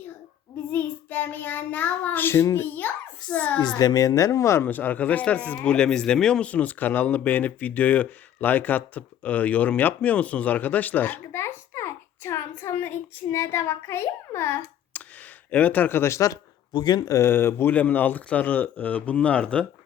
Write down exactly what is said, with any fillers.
Bizi istemeyenler varmış Şimdi, biliyor musun? İzlemeyenler mi varmış? Arkadaşlar evet. Siz Bulem'i izlemiyor musunuz? Kanalını beğenip videoyu like atıp e, yorum yapmıyor musunuz arkadaşlar? Arkadaşlar çantamın içine de bakayım mı? Evet arkadaşlar. Bugün e, Bulem'in aldıkları e, bunlardı.